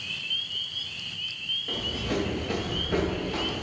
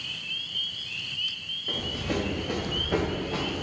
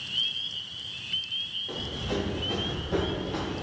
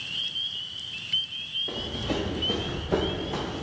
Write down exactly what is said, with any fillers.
(no speech)